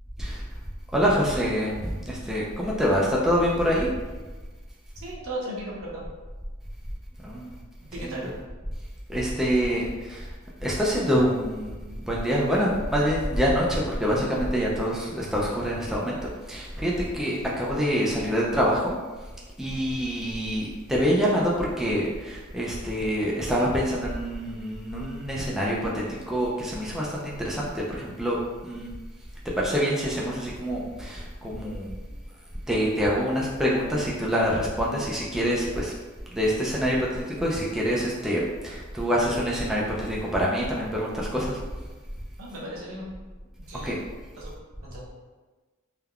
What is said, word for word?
Hola José, este, ¿cómo te va? ¿Está todo bien por ahí? Sí, todo tranquilo por acá. Ah. ¿Qué tal? Este, está siendo un buen día, bueno, más bien ya noche, porque básicamente ya todo está oscuro en este momento. Fíjate que acabo de salir del trabajo y te había llamado porque este, estaba pensando en un, un escenario hipotético que se me hizo bastante interesante. Por ejemplo, mm, ¿te parece bien si hacemos así como, como te, te hago unas preguntas y tú las respondes y si quieres, pues, de este escenario hipotético y si quieres, este, tú haces un escenario hipotético para mí y también preguntas cosas. Ah, me parece bien. Ok, Sí, pasó. Pensado.